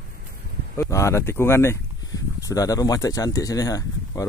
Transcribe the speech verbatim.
Nah, ada tikungan nih. Sudah ada rumah cantik sini ha. Baru